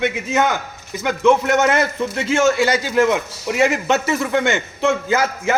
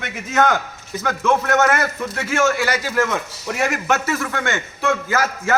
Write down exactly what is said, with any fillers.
जी हाँ, इसमें दो फ्लेवर हैं, शुद्ध घी और इलायची फ्लेवर, और ये भी बत्तीस रुपए में। तो याद